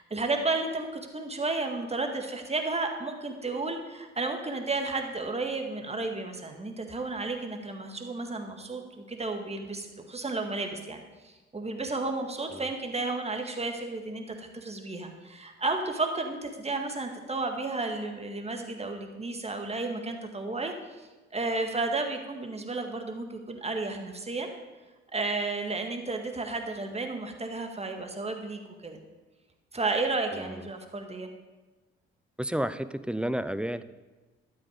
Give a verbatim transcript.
الحاجات بقى اللي أنت ممكن تكون شوية متردد في احتياجها، ممكن تقول أنا ممكن أدّيها لحد قريب من قرايبي مثلًا، إن أنت تهوّن عليك إنك لمّا هتشوفه مثلًا مبسوط وكده وبيلبس وخصوصًا لو ملابس يعني، وبيلبسها وهو مبسوط، إمم. فيمكن ده يهوّن عليك شوية فكرة إن أنت تحتفظ بيها، أو تفكّر إن أنت تدّيها مثلًا تتطوّع بيها ل لمسجد أو لكنيسة أو لأي مكان تطوعي، آآ، فده بيكون بالنسبة لك برضه ممكن يكون أريح نفسيًا، آآ، لإن أنت ادّيتها لحد غلبان ومحتاجها فهيبقى ثواب ليك وكده. فإيه رأيك يعني في إمم. الأفكار ديّة؟ بُصّي، هو حتّة اللي أنا أبيع